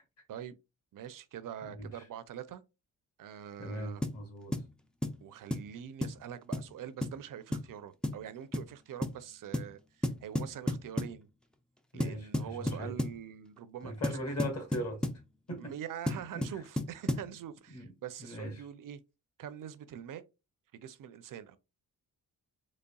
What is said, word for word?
طيب ماشي كده كده ماشي. أربعة تلاتة. تمام آه مظبوط. وخليني أسألك بقى سؤال، بس ده مش هيبقى فيه اختيارات، أو يعني ممكن يبقى فيه اختيارات بس آه هيبقوا مثلا اختيارين، لأن ماشي هو مفيش سؤال مشاكل. ربما ما يكون ينفعش يبقى فيه صح. تلات اختيارات. م- يا هنشوف هنشوف. بس السؤال ماشي. بيقول إيه؟ كم نسبة الماء في جسم الإنسان؟